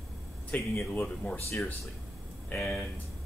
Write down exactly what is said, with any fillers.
taking it a little bit more seriously. And